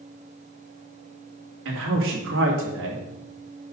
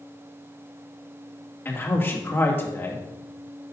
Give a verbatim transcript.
And how she cried today!